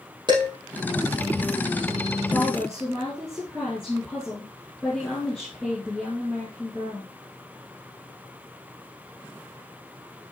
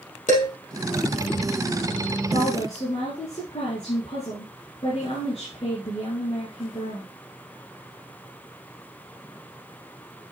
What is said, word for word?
Wallace was mildly surprised and puzzled by the homage paid the young American girl.